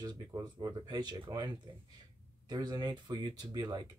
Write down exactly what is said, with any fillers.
just because for the paycheck or anything. There is a need for you to be like